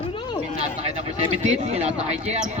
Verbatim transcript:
Pinasa kay number seventeen, pinasa kay J R.